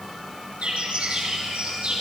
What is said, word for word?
(no speech)